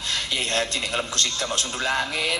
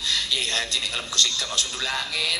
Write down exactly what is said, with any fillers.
Ya hati nek ngelem Gusti kita mau sundu langit.